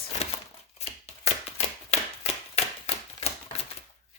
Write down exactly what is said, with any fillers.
(no speech)